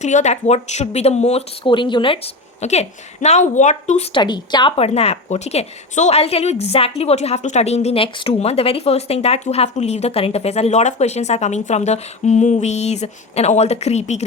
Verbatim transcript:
clear that what should be the most scoring units. Okay, now what to study, क्या पढ़ना है आपको, ठीक है. So I'll tell you exactly what you have to study in the next two months. The very first thing that you have to leave the current affairs. A lot of questions are coming from the movies and all the creepy